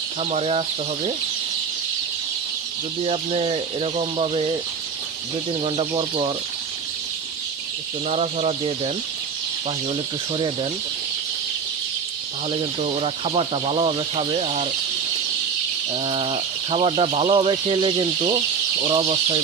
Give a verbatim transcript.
খামারে আসতে হবে। যদি আপনি এরকমভাবে দুই তিন ঘন্টা পর পর একটু নাড়াচাড়া দিয়ে দেন, পাখিগুলো একটু সরিয়ে দেন, তাহলে কিন্তু ওরা খাবারটা ভালোভাবে খাবে। আর খাবারটা ভালোভাবে খেলে কিন্তু ওরা অবশ্যই